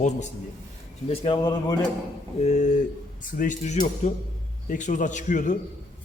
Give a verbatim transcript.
bozmasın diye. Şimdi eski arabalarda böyle e, ısı değiştirici yoktu. Egzozdan çıkıyordu.